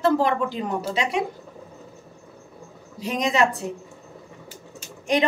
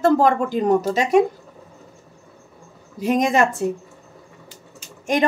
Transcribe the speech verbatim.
একদম বরবটির মতো দেখেন ভেঙে যাচ্ছে।